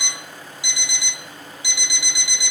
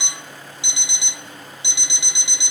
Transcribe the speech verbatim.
(no speech)